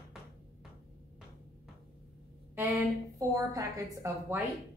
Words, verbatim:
and four packets of white.